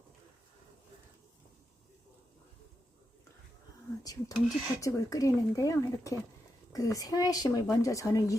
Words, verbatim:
지금 동지포죽을 끓이는데요. 이렇게 그 새알심을 먼저 저는